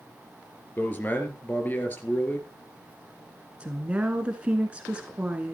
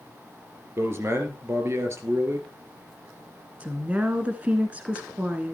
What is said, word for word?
Those men? Bobby asked wearily. So now the Phoenix was quiet.